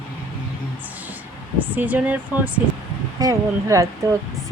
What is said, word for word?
সিজনের ফল। হ্যাঁ বন্ধুরা, তো